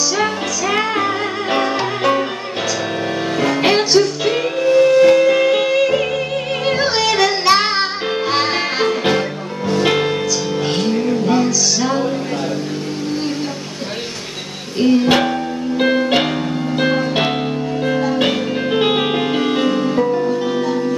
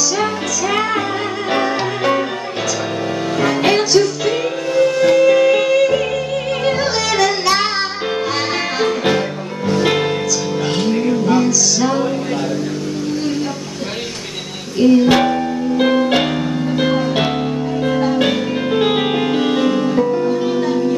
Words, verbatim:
And to feel it alive, to hear that song again.